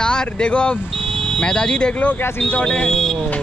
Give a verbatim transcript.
यार देखो अब मेहता जी देख लो क्या सीन शॉट है।